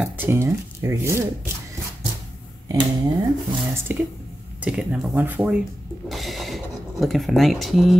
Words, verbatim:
Got ten. Very good. And last ticket. Ticket number one forty. Looking for nineteen.